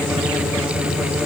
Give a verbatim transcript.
(no speech)